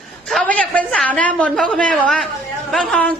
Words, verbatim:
เขาไม่อยากเป็นสาวหน้ามนต์เพราะคุณแม่บอกว่าบางทอง